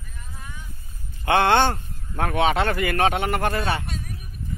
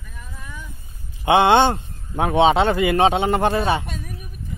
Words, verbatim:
నాలుగు ఆటాలు ఎన్ని ఆటాలు అన్నా పర్లేదురా.